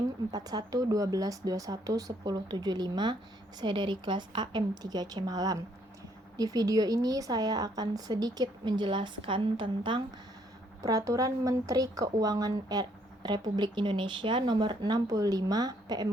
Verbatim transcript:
empat satu dua belas dua puluh satu sepuluh tujuh puluh lima. Saya dari kelas A M tiga C Malam. Di video ini saya akan sedikit menjelaskan tentang Peraturan Menteri Keuangan Republik Indonesia Nomor enam puluh lima P M